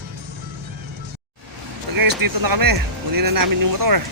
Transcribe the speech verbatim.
So guys, dito na kami. Kunin na namin yung motor.